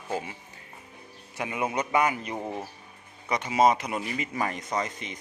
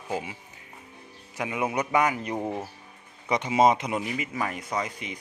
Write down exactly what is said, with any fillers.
ผมชนรงค์รถบ้านอยู่กทมถนนนิมิตรใหม่ซอยสี่